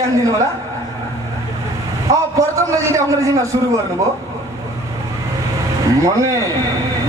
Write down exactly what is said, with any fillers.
ध्यान दिनु होला। अब प्रथम नजिक अंग्रेजीमा सुरु गर्नुभयो। मने